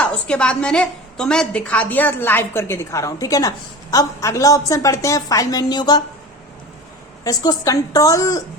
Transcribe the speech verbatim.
उसके बाद मैंने तो मैं दिखा दिया, लाइव करके दिखा रहा हूं, ठीक है ना। अब अगला ऑप्शन पढ़ते हैं फाइल मेन्यू का। इसको कंट्रोल